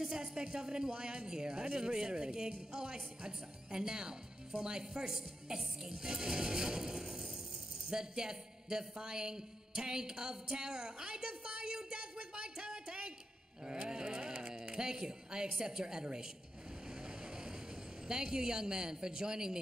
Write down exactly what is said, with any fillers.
this aspect of it and why I'm here. I, I just reiterate the gig. Oh, I see. I'm sorry. And now, for my first escape. The death-defying tank of terror. I defy you, death, with my terror tank! All right. Thank you. I accept your adoration. Thank you, young man, for joining me.